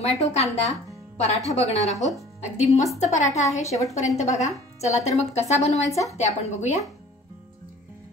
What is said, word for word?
Tomato कांदा पराठा बघणार आहोत। अगदी मस्त पराठा आहे, शेवटपर्यंत बघा। चला तर मग कसा बनवायचा ते आपण बघूया।